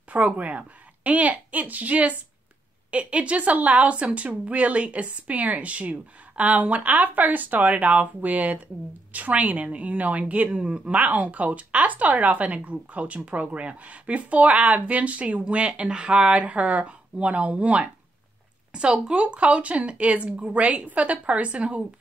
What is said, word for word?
program. And it's just, it, it just allows them to really experience you. Um, when I first started off with training, you know, and getting my own coach, I started off in a group coaching program before I eventually went and hired her one-on-one. So group coaching is great for the person who